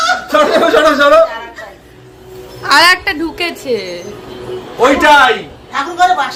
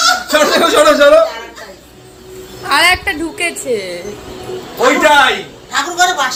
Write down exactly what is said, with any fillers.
সরো সরো সরো আর একটা ঢুকেছে ওইটাই ঠাকুর ঘরে বাস